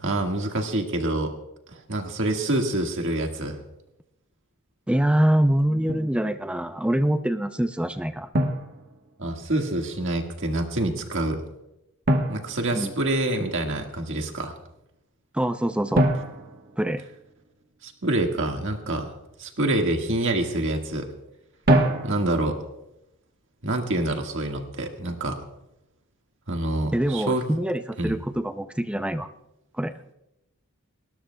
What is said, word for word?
ああ、難しいけど、なんかそれスースーするやつ。いやー、ものによるんじゃないかな。俺が持ってるのはスースーはしないかな。あ、スースーしなくて夏に使う。なんかそれはスうん。プレーみたいな感じですか？ああ、そうそうそう。プレスプレーか。なんか、スプレーでひんやりするやつ。なんだろう。なんて言うんだろう、そういうのって。なんか、あイ。え、の、でも、商品、ひんやりさせるうん。ことが目的じゃないわ。これ。